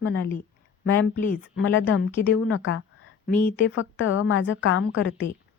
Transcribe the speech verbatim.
म्हणाली, ma'am please मला धमकी देऊ नका. मी इथे फक्त माझं काम करते.